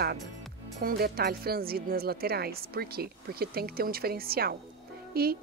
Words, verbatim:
com um detalhe franzido nas laterais. Por quê? Porque tem que ter um diferencial. E